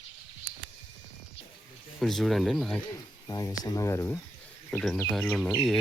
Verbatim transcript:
ఇప్పుడు చూడండి నాగ నాగేశన్న గారు రెండు కార్లు ఉన్నాయి.